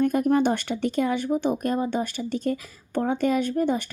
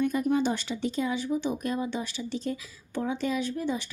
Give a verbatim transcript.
আমি কাকিমা দশটার দিকে আসবো, তো ওকে আবার দশটার দিকে পড়াতে আসবে। দশটা